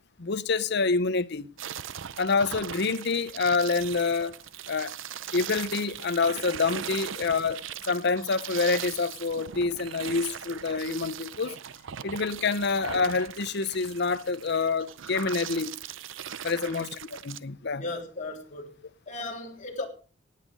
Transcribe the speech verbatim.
boosts uh, immunity, and also green tea uh, and uh, uh, April tea and also dum tea. Uh, sometimes of varieties of uh, teas and uh, useful to the human peoples. It will can uh, uh, health issues is not uh, came in early. That is the most important thing. Yeah. Yes, that's good. Um, it's